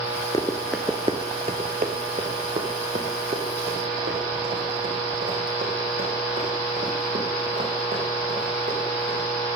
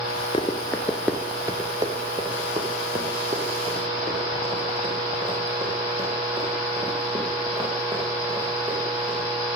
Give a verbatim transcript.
(no speech)